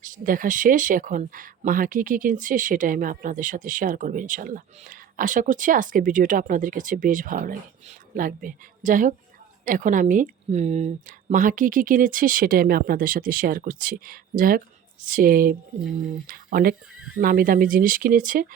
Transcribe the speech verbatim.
দেখা শেষ। এখন মাহা কী কী কিনছে সেটাই আমি আপনাদের সাথে শেয়ার করবো ইনশাল্লাহ। আশা করছি আজকের ভিডিওটা আপনাদের কাছে বেশ ভালো লাগে লাগবে। যাই হোক, এখন আমি মাহা কী কী কিনেছি সেটাই আমি আপনাদের সাথে শেয়ার করছি। যাই হোক, সে অনেক নামি দামি জিনিস কিনেছে।